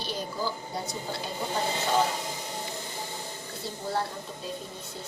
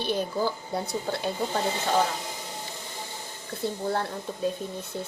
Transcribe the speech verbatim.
ego dan super ego pada seseorang. Kesimpulan untuk definisi